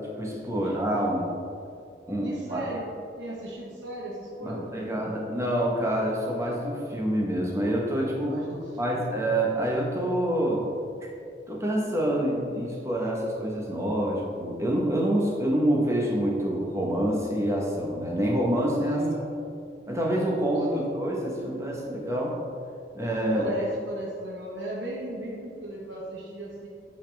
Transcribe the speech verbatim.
Tipo, explorar um, um- E uma, série? Tem assistido série, essas uma coisas? pegada. Não, cara, eu sou mais do filme mesmo. Aí eu tô, tipo, Mais do mais. filme. É, aí eu tô. Tô pensando em, em explorar essas coisas novas, tipo, eu não, eu não, eu não vejo muito romance e ação, né? Nem romance, nem ação. Uhum. Mas talvez um combo dos Sim. dois, esse filme parece legal. É, Parece, parece legal. É bem, bem tranquilo aí pra assistir assim.